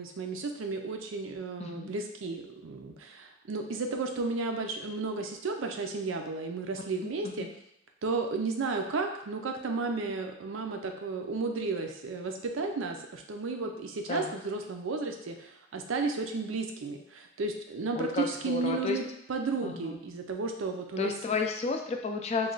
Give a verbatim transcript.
с моими сестрами очень э, близки. Ну, из-за того, что у меня больш... много сестер, большая семья была, и мы росли вместе, то не знаю как, но как-то маме, мама так умудрилась воспитать нас, что мы вот и сейчас да. в взрослом возрасте остались очень близкими. То есть нам вот практически не нужны есть... подруги угу. из-за того, что вот у То нас... есть твои сестры, получается,